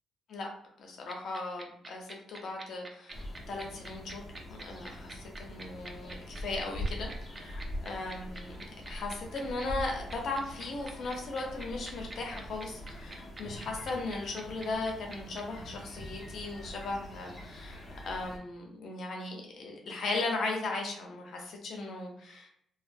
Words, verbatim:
لأ، بصراحة آآ سِبته بعد تلات سنين شغل، آآ حسيت إنه كفاية أوي كده. آمم، حسيت إن أنا باتعب فيه وفي نفس الوقت مش مرتاحة خالص، مش حاسة إن الشغل ده كان شبه شخصيتي وشبه آمم، يعني الحياة اللي أنا عايزة أعيشها، ما حسيتش إنه